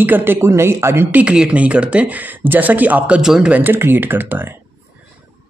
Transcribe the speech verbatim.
करते, कोई नई आइडेंटिटी क्रिएट नहीं करते जैसा कि आपका जॉइंट वेंचर क्रिएट करता है।